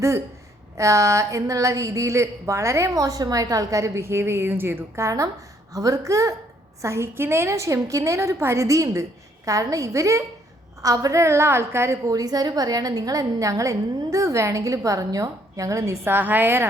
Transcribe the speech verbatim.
ഇത് എന്നുള്ള രീതിയിൽ വളരെ മോശമായിട്ട് ആൾക്കാർ ബിഹേവ് ചെയ്യുകയും ചെയ്തു. കാരണം അവർക്ക് സഹിക്കുന്നതിനും ക്ഷമിക്കുന്നതിനും ഒരു പരിധിയുണ്ട്. കാരണം ഇവർ അവിടെയുള്ള ആൾക്കാർ പോലീസുകാർ പറയാണ് നിങ്ങൾ ഞങ്ങൾ എന്ത് വേണമെങ്കിലും പറഞ്ഞോ, ഞങ്ങൾ നിസ്സഹായരാണ്.